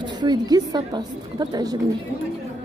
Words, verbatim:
في دكي الصاباس تقدر تعجبني.